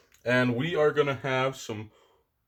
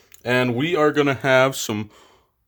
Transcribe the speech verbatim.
and we are going to have some